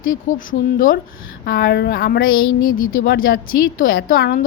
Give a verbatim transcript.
খুব সুন্দর। আর আমরা এই নিয়ে দ্বিতীয়বার যাচ্ছি, তো এত আনন্দ